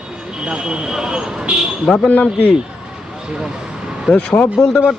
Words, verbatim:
বাপের নাম কি? তো সব বলতে পারত